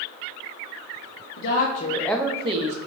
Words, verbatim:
Doctor, ever please